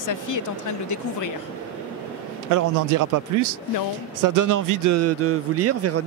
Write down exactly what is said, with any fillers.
Sa fille est en train de le découvrir. Alors on n'en dira pas plus. Non. Ça donne envie de, de vous lire, Véronique.